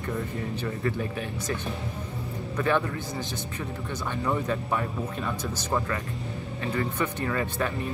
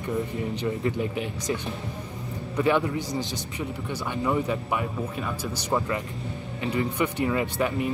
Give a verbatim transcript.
if you enjoy a good leg day session. But the other reason is just purely because I know that by walking up to the squat rack and doing fifteen reps, that means